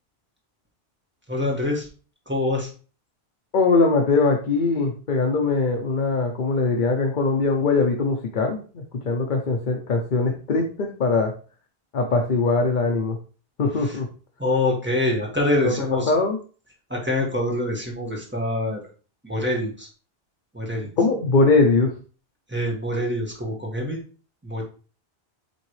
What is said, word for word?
Hola Andrés, ¿cómo vas? Hola Mateo, aquí pegándome una, ¿cómo le diría acá en Colombia? Un guayabito musical, escuchando canciones, canciones tristes para apaciguar el ánimo. Ok, acá le ¿No te ha decimos, pasado? acá en Ecuador le decimos estar Morelios, Morelios. ¿Cómo? Borelius. Eh, Morelios, como con M, Mo-